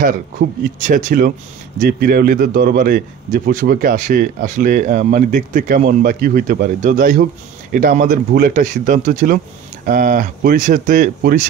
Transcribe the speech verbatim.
আর খুব ইচ্ছা ছিল যে পিরাউলিদের দরবারে যে পশু পাখি আসে আসলে মানে দেখতে কেমন বা কী হইতে পারে। তো যাই হোক, এটা আমাদের ভুল একটা সিদ্ধান্ত ছিল। পরিশেষে পরিশেষে